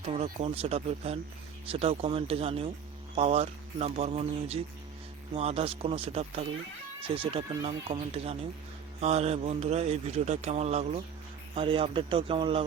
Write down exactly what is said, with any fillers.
তোমরা কোন সেটআপের ফ্যান সেটাও কমেন্টে জানিও, পাওয়ার না বর্মন মিউজিক এবং আদার্স কোনো সেটআপ থাকলে সেই সেটআপের নাম কমেন্টে জানিও। আর বন্ধুরা এই ভিডিওটা কেমন লাগলো আর এই আপডেটটাও কেমন লাগলো